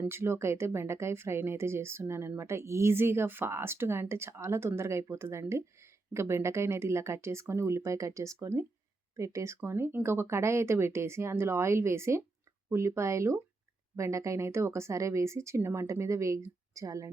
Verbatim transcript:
లంచ్‌లోకి అయితే బెండకాయ ఫ్రైనైతే చేస్తున్నాననమాట. ఈజీగా ఫాస్ట్‌గా అంటే చాలా తొందరగా అయిపోతుందండి. ఇంకా బెండకాయనైతే ఇలా కట్ చేసుకొని, ఉల్లిపాయ కట్ చేసుకొని పెట్టేసుకొని, ఇంకొక కడాయి అయితే పెట్టేసి అందులో ఆయిల్ వేసి ఉల్లిపాయలు, బెండకాయనైతే ఒకసారే వేసి చిన్న మంట మీద వేయించాలండి.